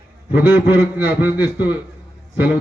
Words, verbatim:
హృదయపూర్వకంగా అభినందిస్తూ సెలవు